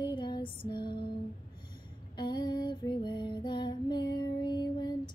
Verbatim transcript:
as snow. Everywhere that Mary went,